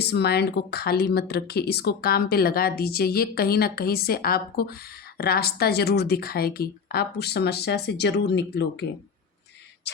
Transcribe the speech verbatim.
इस माइंड को खाली मत रखिए, इसको काम पे लगा दीजिए। ये कहीं ना कहीं से आपको रास्ता ज़रूर दिखाएगी, आप उस समस्या से ज़रूर निकलोगे।